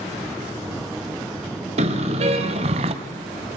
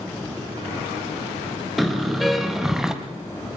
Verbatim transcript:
(no speech)